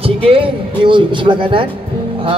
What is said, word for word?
Sige, di sebelah kanan.